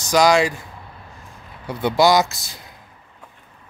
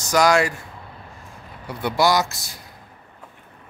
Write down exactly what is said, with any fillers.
side of the box.